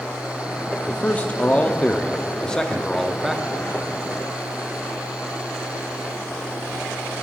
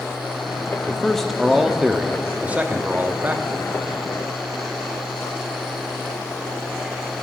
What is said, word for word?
The first are all theory, the second are all practical.